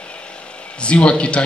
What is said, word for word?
Ziwa Kita